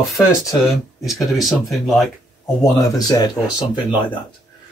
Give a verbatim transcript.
Our first term is going to be something like a one over z or something like that.